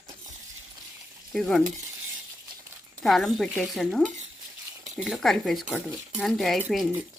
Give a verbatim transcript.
ఇదిగోండి తాళం పెట్టేసాను, ఇట్లా కలిపేసుకోవటం అంతే, అయిపోయింది.